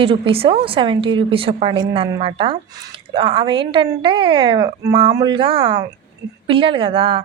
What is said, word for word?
రూపీసో seventy రూపీసో పడింది అనమాట. అవి ఏంటంటే మామూలుగా పిల్లలు కదా